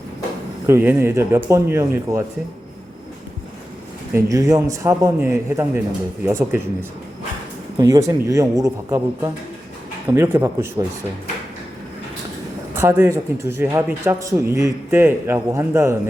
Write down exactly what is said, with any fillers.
그리고 얘는 얘들 몇 번 유형일 것 같아? 얘는 유형 사 번에 해당되는 거예요. 여섯 개 중에서. 그럼 이걸 쌤이 유형 오로 바꿔볼까? 그럼 이렇게 바꿀 수가 있어요. 카드에 적힌 두 수의 합이 짝수일 때라고 한 다음에